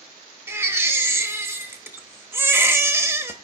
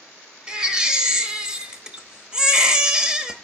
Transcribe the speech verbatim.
(no speech)